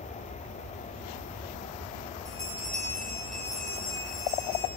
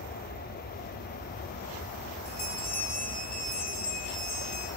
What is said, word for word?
(no speech)